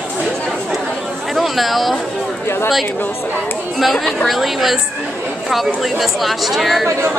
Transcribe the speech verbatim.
I don't know. Yeah, that like, moment really was probably this last year.